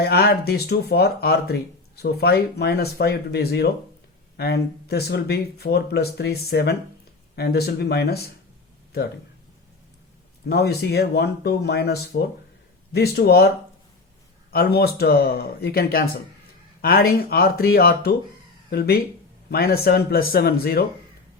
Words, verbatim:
I add these two for R three. So five minus five will be zero, and this will be four plus three, seven, and this will be minus thirteen. Now you see here one, two, minus four. These two are almost, uh, you can cancel. Adding R three, R two will be minus seven plus seven, zero.